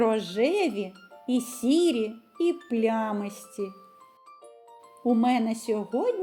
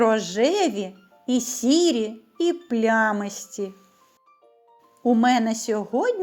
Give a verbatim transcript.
рожеві, і сірі, і плямисті. У мене сьогодні